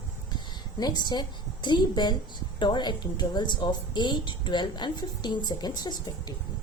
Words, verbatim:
Next है three bell toll eight intervals of eight, twelve and fifteen seconds respectively.